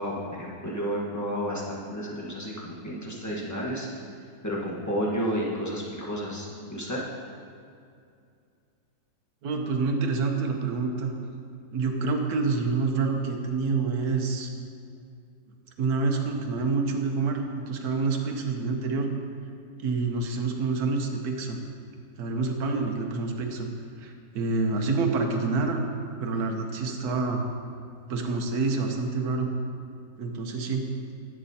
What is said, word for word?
Wow, por ejemplo, yo he probado bastantes desayunos así como pintos tradicionales, pero con pollo y cosas picosas. ¿Y usted? Oh, pues muy interesante la pregunta. Yo creo que el desayuno más raro que he tenido es una vez como que no había mucho que comer, entonces quedaban unas pizzas el día anterior y nos hicimos como un sándwich de pizza. Abrimos el pan y le pusimos pizza, eh, así como para que llenara, pero la verdad sí estaba, pues como usted dice, bastante raro. Entonces sí.